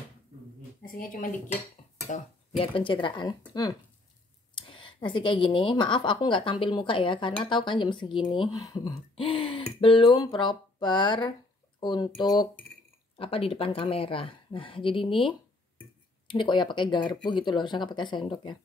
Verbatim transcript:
Nasinya cuma dikit tuh, biar pencitraan. Hmm. Nasi kayak gini. Maaf aku nggak tampil muka ya, karena tahu kan jam segini belum proper untuk apa di depan kamera. Nah jadi ini ini kok ya pakai garpu gitu loh, harusnya nggak pakai sendok ya.